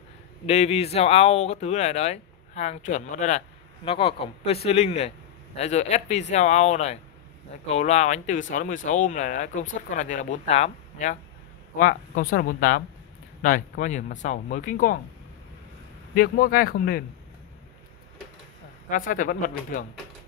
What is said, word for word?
Davies Out các thứ này đấy, hàng chuẩn nó đây này. Nó có cổng pê xê Link này. Đấy rồi ét vê Cell Out này. Đấy, cầu loa bánh từ sáu đến mười sáu ohm này. Đấy, công suất con này thì là bốn mươi tám nhá. Các bạn, công suất là bốn mươi tám. Đây, các bạn nhìn mặt sau mới kinh quang. Việc mỗi cái không nền. Các set thì vẫn bật bình thường.